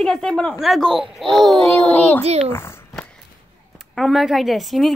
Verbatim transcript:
Guys, stay on. Let's go. Oh, what do you do? I'm gonna try this. You need